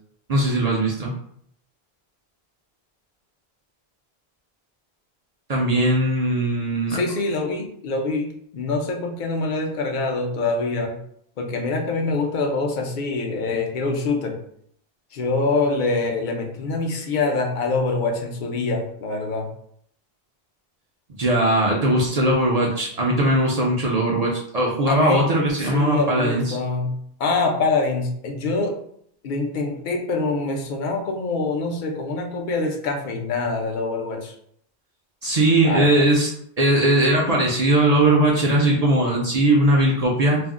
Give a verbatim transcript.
No sé si lo has visto. También... Sí, sí, lo vi, lo vi. No sé por qué no me lo he descargado todavía, porque mira que a mí me gustan los juegos así, eh, Hero Shooter. Yo le, le metí una viciada al Overwatch en su día, la verdad. Ya, ¿te gusta el Overwatch? A mí también me gusta mucho el Overwatch. Oh, A jugaba mí, otro que se sí, llamaba lo, lo Paladins. usaba. Ah, Paladins. Yo lo intenté, pero me sonaba como, no sé, como una copia descafeinada del Overwatch. Sí, Ah, es, e- e- era parecido al Overwatch, era así como, sí, una vil copia,